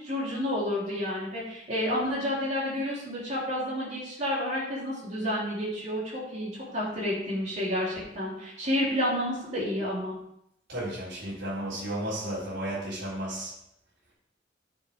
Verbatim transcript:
curcuna olurdu yani ve e, ana caddelerde görüyorsundur, çaprazlama geçişler var. Herkes nasıl düzenli geçiyor. O çok iyi, çok takdir ettiğim bir şey gerçekten. Şehir planlaması da iyi ama. Tabii canım, şehir planlaması iyi olmazsa zaten o hayat yaşanmaz.